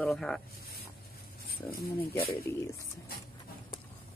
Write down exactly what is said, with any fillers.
little hat. So I'm gonna get her these.